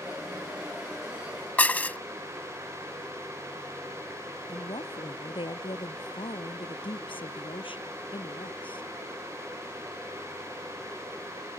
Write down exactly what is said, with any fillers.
In Roughland, they are driven far into the deeps of the ocean in the west.